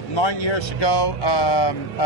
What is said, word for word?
Nine years ago, um,